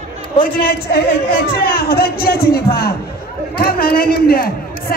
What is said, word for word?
Ojina ejina obejeti nipa. Camera na nim there.